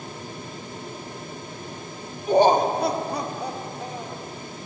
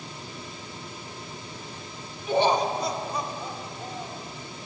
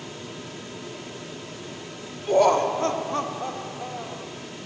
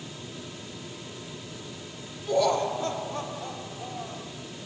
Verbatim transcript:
(no speech)